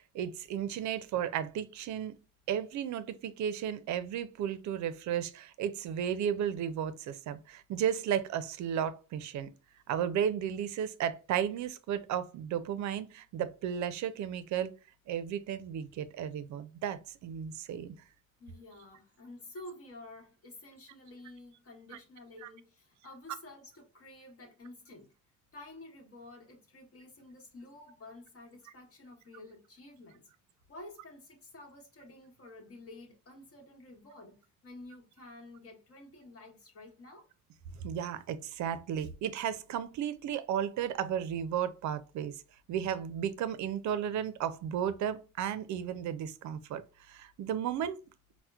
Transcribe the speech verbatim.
It's engineered for addiction. Every notification, every pull to refresh, it's variable reward system, just like a slot machine. Our brain releases a tiny squirt of dopamine, the pleasure chemical, every time we get a reward. That's insane. Yeah, and so we are essentially conditioning ourselves to crave that instant, tiny reward. It's replacing the slow burn satisfaction of real achievements. Why spend six hours studying for a delayed, uncertain reward when you can get twenty likes right now? Yeah, exactly. It has completely altered our reward pathways. We have become intolerant of boredom and even the discomfort. The moment